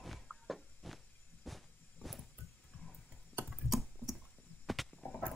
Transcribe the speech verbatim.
(no speech)